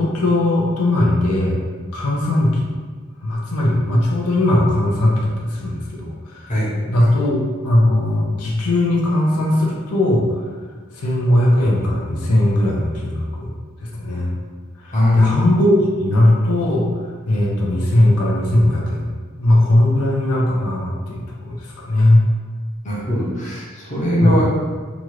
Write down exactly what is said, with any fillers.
東京都内で閑散期、まあ、つまり、まあ、ちょうど今が閑散期だったりするんですけど、はい。だと、あの、時給に換算すると、せんごひゃくえんからにせんえんぐらいの金額ですね。で、繁忙期になると、えっと、にせんえんからにせんごひゃくえん。まあ、このぐらいになるかなっていうところですかね。なるほど。それが、